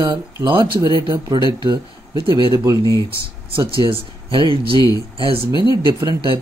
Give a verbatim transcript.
a large variety of product with variable needs such as L G has many different types